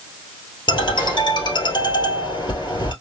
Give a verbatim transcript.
(no speech)